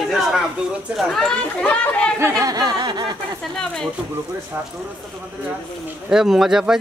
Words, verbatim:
সাপ দৌড়চ্ছে রাস্তা দিয়ে কতগুলো করে সাপ দৌড়চ্ছে তোমাদের এ মজা পাই।